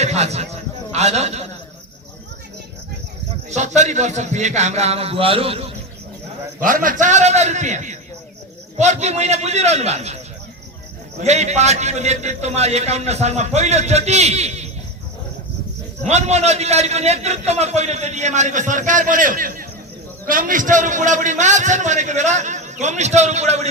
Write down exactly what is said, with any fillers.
थाहा छ। आज सत्तरी वर्ष पुगेका हाम्रा आमा बुवाहरू घरमा चार हजार रुपियाँ प्रति महिना बुझिरहनु भएको छ। यही पार्टीको नेतृत्वमा एकाउन्न सालमा पहिलोचोटि मनमोहन अधिकारीको नेतृत्वमा पहिलोचोटि एमालेको सरकार बन्यो। कम्युनिस्टहरू बुढाबुढी मार्छन् भनेको बेला कम्युनिस्टहरू बुढाबुढी